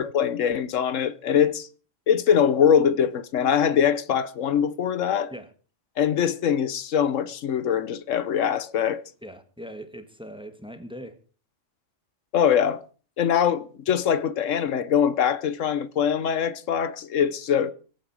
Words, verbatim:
playing games on it, and it's it's been a world of difference, man. I had the Xbox One before that, yeah, and this thing is so much smoother in just every aspect. Yeah, yeah, it's uh, it's night and day. Oh yeah, and now just like with the anime, going back to trying to play on my Xbox, it's so